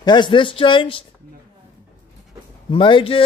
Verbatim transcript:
Has this changed? No. Major